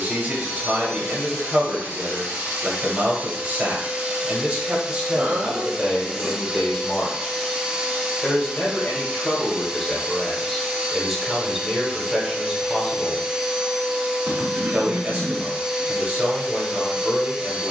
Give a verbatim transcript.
It was easy to tie the end of the cover together like the mouth of a sack, and this kept the stem out of the bag during the day's march. There is never any trouble with this apparatus. It has come as near perfection as possible. Kelly Eskimo, and the sewing went on early and late.